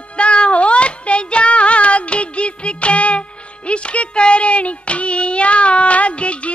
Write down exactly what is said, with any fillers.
होत जाग जिसके इश्क करण की आग।